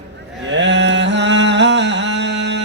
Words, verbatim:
Yeah.